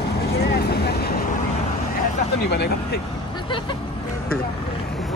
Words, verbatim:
ऐसा तो नहीं बनेगा भाई।